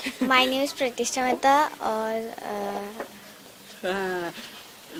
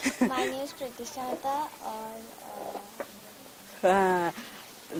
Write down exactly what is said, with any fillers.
My name is Pratishtha Mehta. और